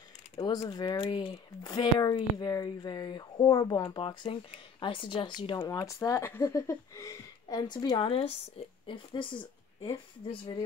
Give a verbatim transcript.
It was a very, very, very, very horrible unboxing. I suggest you don't watch that. And to be honest, if this is if this video